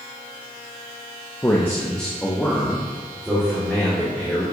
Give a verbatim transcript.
For instance, a worm, though from man they may